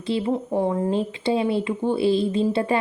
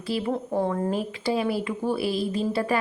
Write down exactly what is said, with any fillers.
এবং অনেকটাই আমি এইটুকু এই দিনটাতে